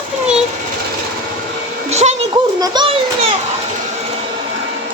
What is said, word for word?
Grzanie górne, dolne.